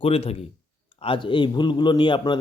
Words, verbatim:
করে থাকি। আজ এই ভুলগুলো নিয়ে আপনাদের